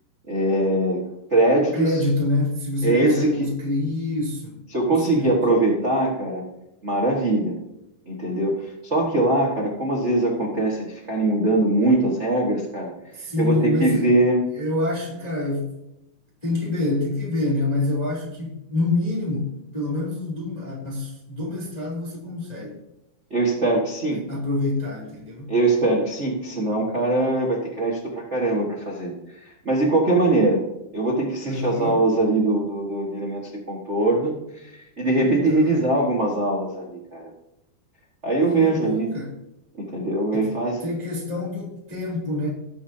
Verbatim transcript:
créditos. Crédito, né? Se você Esse consegue que, construir isso. se eu Isso conseguir mesmo. aproveitar, cara, maravilha, entendeu? Só que lá, cara, como às vezes acontece de ficarem mudando muito as regras, cara, eu vou Sim, ter que mas ver. eu acho, cara, tem que ver, tem que ver, né? Mas eu acho que, no mínimo, pelo menos o do, a- as- do mestrado você consegue Eu espero que sim. aproveitar, entendeu? Eu espero que sim, que senão o cara vai ter crédito pra caramba para fazer. Mas de qualquer maneira, eu vou ter que assistir as Aham, aulas ali do, do, do- de elementos de contorno e de repente revisar aham. algumas aulas ali, cara. Aí eu Sim, é vejo bom, ali, cara. entendeu? É Aí que faz. tem questão do tempo, né?